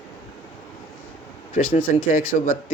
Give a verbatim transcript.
प्रश्न संख्या एक सौ बत्तीस